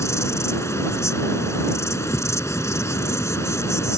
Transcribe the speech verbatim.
(no speech)